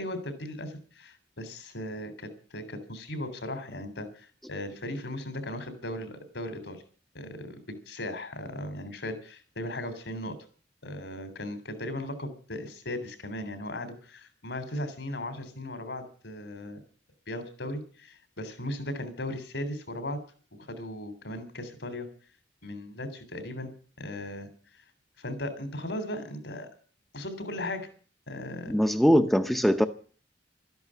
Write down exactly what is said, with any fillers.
أيوه التبديل للأسف. بس آه، كانت كانت مصيبة بصراحة. يعني أنت آه، الفريق في الموسم ده كان واخد الدوري الدوري الإيطالي آه، باكتساح، آه، يعني مش فاكر تقريبا حاجة وتسعين نقطة. آه، كان كان تقريبا اللقب السادس كمان. يعني هو قعدوا هم قعدوا تسع سنين أو عشر سنين ورا بعض آه، بياخدوا الدوري. بس في الموسم ده كان الدوري السادس ورا بعض، وخدوا كمان كأس إيطاليا من لاتسيو تقريبا. آه، فأنت أنت خلاص بقى، أنت وصلت كل حاجة. آه، مظبوط، كان في سيطرة.